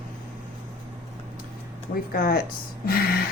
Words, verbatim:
We've got